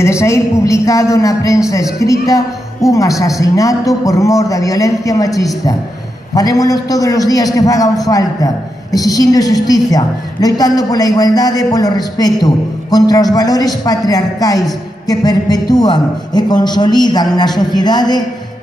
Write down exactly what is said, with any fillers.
de saír publicado na prensa escrita un asasinato por mor da violencia machista. Farémonos todos os días que fagan falta, exixindo xustiza, loitando pola igualdade e polo respeto, contra os valores patriarcais que perpetúan e consolidan na sociedade